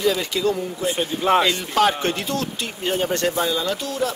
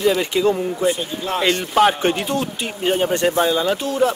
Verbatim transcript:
perché comunque il parco è di tutti, bisogna preservare la natura,